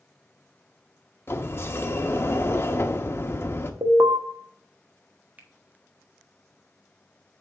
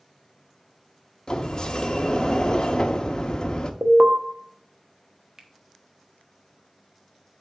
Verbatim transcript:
(no speech)